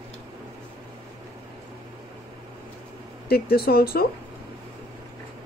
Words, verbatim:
Take this also.